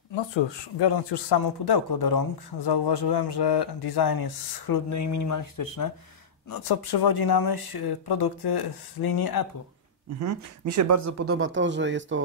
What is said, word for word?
No cóż, biorąc już samo pudełko do rąk, zauważyłem, że design jest schludny i minimalistyczny, no co przywodzi na myśl produkty z linii Apple. Mhm. Mi się bardzo podoba to, że jest to